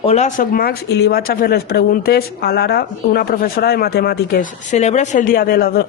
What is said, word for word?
Hola, soc Max i li vaig a fer les preguntes a Lara, una professora de matemàtiques. Celebres el dia de la,